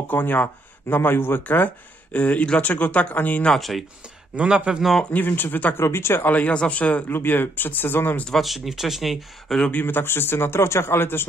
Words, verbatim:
konia na majówkę i dlaczego tak, a nie inaczej. No na pewno, nie wiem czy wy tak robicie, ale ja zawsze lubię przed sezonem z dwa trzy dni wcześniej, robimy tak wszyscy na trociach, ale też